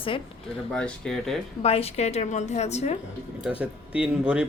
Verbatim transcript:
Set এটা বাইশ ক্যারেটের বাইশ ক্যারেটের মধ্যে আছে। এটা আছে তিন ভরি